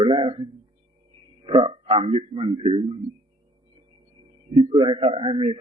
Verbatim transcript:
แล้วเพราะความยึดมั่นถือมั่นที่เพื่อให้ให้มี